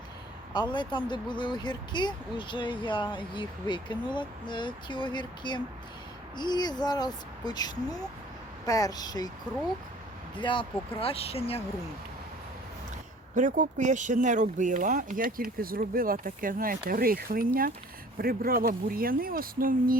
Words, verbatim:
Але там, де були огірки, вже я їх викинула, ті огірки. І зараз почну перший крок для покращення ґрунту. Перекопку я ще не робила, я тільки зробила таке, знаєте, рихлення, прибрала бур'яни основні.